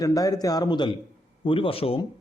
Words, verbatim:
രണ്ടായിരത്തി ആറ് മുതൽ ഒരു വർഷവും